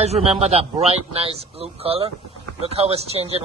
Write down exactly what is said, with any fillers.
guys remember that bright, nice blue color? Look how it's changing